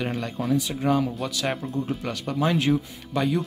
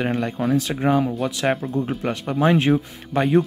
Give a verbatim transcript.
and like on Instagram or WhatsApp or Google Plus. But mind you, by you